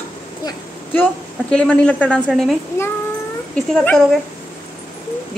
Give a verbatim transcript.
क्यों? अकेले मन नहीं लगता डांस करने में? किसके साथ करोगे?